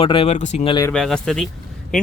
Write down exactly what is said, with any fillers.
డ్రైవర్కు single air bag వస్తుంది.